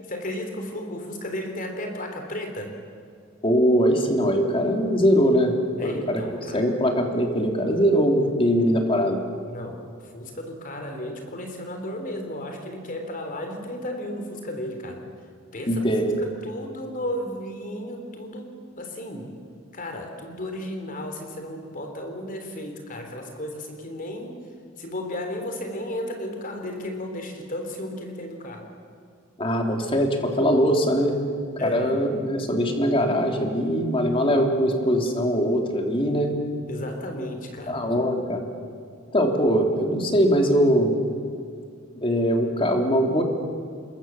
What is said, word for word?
Você acredita que o Fu- o Fusca dele tem até placa preta? Pô, aí sim, não. Aí o cara zerou, né? É, O cara então, consegue uma cara. placa preta ali, o cara zerou o game ali da parada. Não, o Fusca do cara ali é de colecionador mesmo. Eu acho que ele quer pra lá de trinta mil no Fusca dele, cara. Pensa no Fusca Entendo. tudo novinho, tudo assim, cara, tudo original, assim, você não bota um defeito, cara. Aquelas coisas assim que nem, se bobear, nem você nem entra dentro do carro dele, que ele não deixa de tanto ciúme que ele tem do carro. Ah, bota fé, tipo aquela louça, né? O cara, É, né, só deixa na garagem ali, mal e mal leva pra uma exposição ou outra ali, né? exatamente, Da cara. hora, cara. Então, pô, eu não sei, mas eu, é, um, ca- uma,